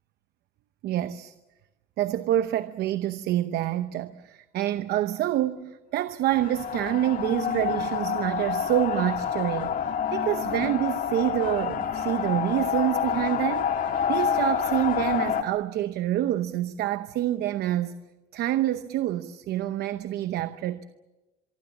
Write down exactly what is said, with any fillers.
Yes, that's a perfect way to say that. And also, that's why understanding these traditions matter so much today. Because when we see the see the reasons behind them, we stop seeing them as outdated rules and start seeing them as timeless tools, you know, meant to be adapted.